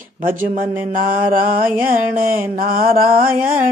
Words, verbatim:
भज मन नारायण नारायण।